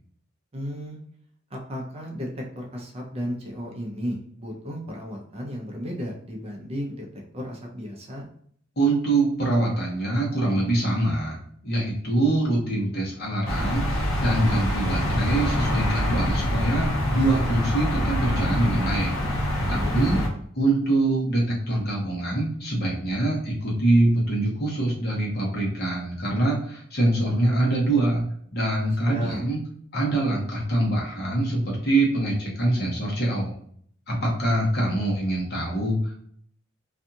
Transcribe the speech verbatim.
Hmm, apakah detektor asap dan C O ini butuh perawatan yang berbeda dibanding detektor asap biasa? Untuk perawatannya kurang lebih sama, yaitu rutin tes alarm dan ganti baterai sesuai jadwal supaya dua fungsi tetap berjalan dengan baik. Tapi untuk detektor gabungan, sebaiknya ikuti petunjuk khusus dari pabrikan karena sensornya ada dua dan Siap. kadang ada langkah tambahan seperti pengecekan sensor C O. Apakah kamu ingin tahu